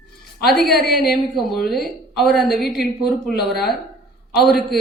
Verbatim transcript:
அதிகாரியை நியமிக்கும் பொழுது அவர் அந்த வீட்டில் பொறுப்புள்ளவரால் அவருக்கு